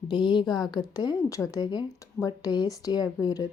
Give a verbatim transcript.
ಬೇಗ ಆಗುತ್ತೆ, ಜೊತೆಗೆ ತುಂಬ ಟೇಸ್ಟಿಯಾಗೂ ಇರುತ್ತೆ.